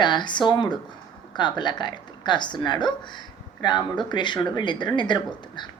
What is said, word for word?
సోముడు కాపలా కా కాస్తున్నాడు. రాముడు కృష్ణుడు వీళ్ళిద్దరూ నిద్రపోతున్నారు.